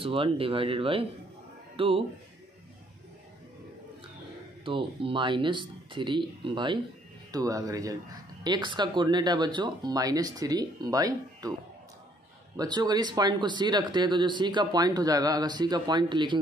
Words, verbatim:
One divided by two, तो minus three by two आ गया result. X का coordinate है बच्चों माइनस थ्री बाई टू। बच्चों अगर इस पॉइंट को सी रखते हैं तो जो सी का पॉइंट हो जाएगा, अगर सी का पॉइंट लिखेंगे